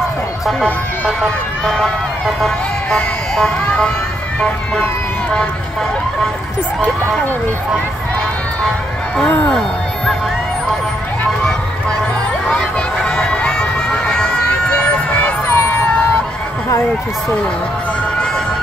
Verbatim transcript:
Just get the hell away from me. Ah. Ohio Casino.